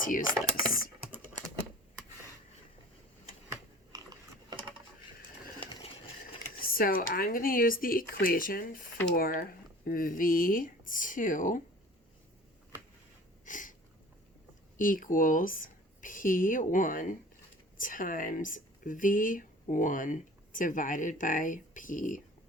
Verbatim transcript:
let's use this. So I'm going to use the equation for V two equals P one times V one divided by P